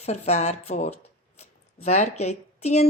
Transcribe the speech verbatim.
verwerp word. Werk jy teen